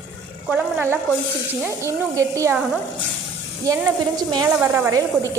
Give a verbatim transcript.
குழம்பு நல்லா கொதிச்சிருச்சுங்க. இன்னும் கெட்டியாகணும். எண்ணெய் பிரிஞ்சு மேலே வர்ற வரையில் கொதிக்க